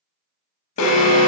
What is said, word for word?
(no speech)